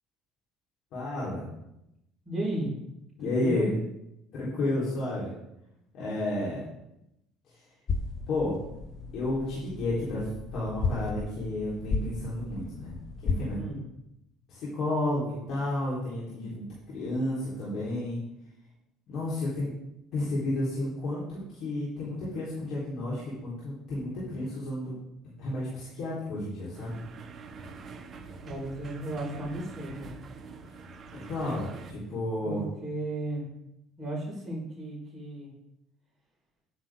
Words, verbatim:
Fala. E aí, E tranquilo? aí? Tranquilo, suave. É, pô, eu te liguei aqui pra falar uma parada que eu venho pensando muito, né? Que, enfim, né? Hum, Psicólogo e tal, eu tenho atendido muita criança também. Nossa, eu tenho percebido, assim, o quanto que tem muita criança com diagnóstico e quanto tem muita criança usando remédio psiquiátrico hoje em dia, sabe? cara, isso eu eu acho um absurdo. Fala, tipo... Porque eu acho assim que, que